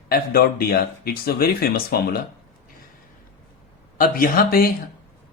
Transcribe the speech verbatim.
F dot D R, it's a very famous formula. अब यहां पे